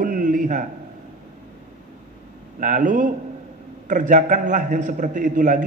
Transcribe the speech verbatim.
kulliha. Lalu kerjakanlah yang seperti itu lagi